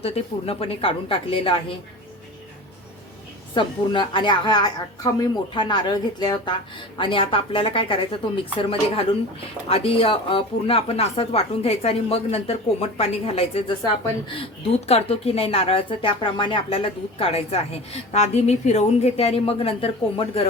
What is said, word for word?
तर ते पूर्णपणे काढून टाकलेलं आहे संपूर्ण. आणि हा अख्खा मी मोठा नारळ घेतला होता आणि आता आपल्याला काय करायचं, तो मिक्सरमध्ये घालून आधी पूर्ण आपण असाच वाटून घ्यायचा आणि मग नंतर कोमट पाणी घालायचं. जसं आपण दूध काढतो की नाही नारळाचं, त्याप्रमाणे आपल्याला दूध काढायचं आहे. तर आधी मी फिरवून घेते आणि मग नंतर कोमट गरम